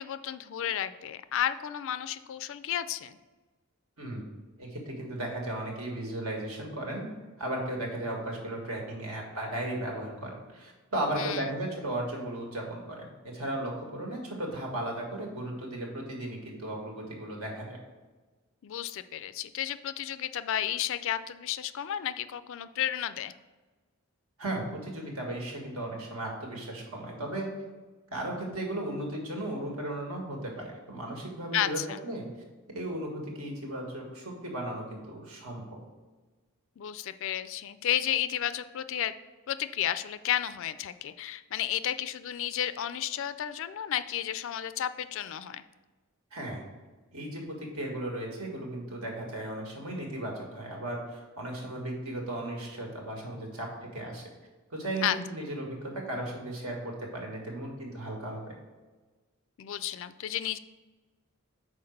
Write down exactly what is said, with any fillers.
পরিবর্তন ধরে রাখতে আর কোনো মানসিক কৌশল কি আছে? হুম, এক্ষেত্রে কিন্তু দেখা যায় অনেকেই ভিজুয়ালাইজেশন করেন। আবার কেউ দেখা যায় অভ্যাসগুলো ট্র্যাকিং অ্যাপ বা ডায়েরি ব্যবহার করেন। তো আবার কেউ হুম। দেখা যায় ছোট অর্জনগুলো উদযাপন করেন। এছাড়াও লক্ষ্য পূরণে ছোট ধাপ আলাদা করে গুরুত্ব দিলে প্রতিদিনই কিন্তু অগ্রগতিগুলো দেখা যায়। বুঝতে পেরেছি। তো এই যে প্রতিযোগিতা বা ঈর্ষা কি আত্মবিশ্বাস কমায় নাকি কখনো প্রেরণা দেয়? হ্যাঁ, প্রতিযোগিতা বা ঈর্ষা কিন্তু অনেক সময় আত্মবিশ্বাস কমায়। তবে কারো ক্ষেত্রে এগুলো উন্নতির জন্য অনুপ্রেরণাও হতে পারে। তো মানসিকভাবে দৃঢ় আচ্ছা, থাকলে এই অনুভূতিকে ইতিবাচক শক্তি বানানো কিন্তু সম্ভব। বুঝতে পেরেছি। তো এই যে ইতিবাচক প্রতিয়া প্রতিক্রিয়া আসলে কেন হয়ে থাকে? মানে এটা কি শুধু নিজের অনিশ্চয়তার জন্য নাকি এই যে সমাজের চাপের জন্য হয়? হ্যাঁ, এই যে প্রতিক্রিয়াগুলো রয়েছে এগুলো কিন্তু দেখা যায় অনেক সময় নেতিবাচক হয়। আবার অনেক সময় ব্যক্তিগত অনিশ্চয়তা বা সমাজের চাপ থেকে আসে। তো চাইলে কিন্তু আচ্ছা, নিজের অভিজ্ঞতা কারো সঙ্গে শেয়ার করতে পারেন। এতে মন কিন্তু হালকা হবে। বুঝলাম। তো এই যে নিজ